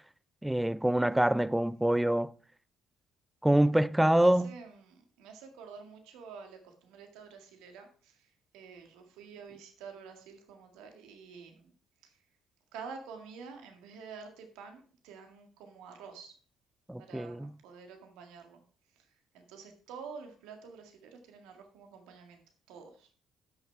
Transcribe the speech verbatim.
eh, con una carne, con un pollo, con un Me pescado. hace, me hace acordar mucho a la costumbre esta brasilera. Eh, yo fui a visitar Brasil como tal y cada comida, en vez de darte pan, te dan como arroz Ok, para poder acompañarlo. Entonces todos los platos brasileros tienen arroz como acompañamiento, todos.